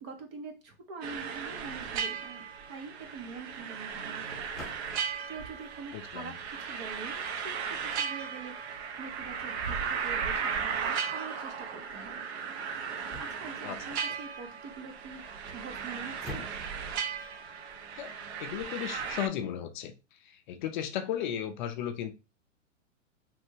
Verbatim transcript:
গত দিনের ছোট আনন্দগুলো মনে পড়ে যায়, তাই এতে মন ভালো লাগে। কেউ যদি কোনো খারাপ কিছু বলে, কিছু হয়ে গেলে নেতিবাচক দিক থেকে বেশি ভালো চেষ্টা করতে হবে। আচ্ছা, আপনার কাছে এই পদ্ধতিগুলো কি সহজ মনে হচ্ছে? এগুলো তো বেশ সহজই মনে হচ্ছে। একটু চেষ্টা করলে এই অভ্যাসগুলো কিন্তু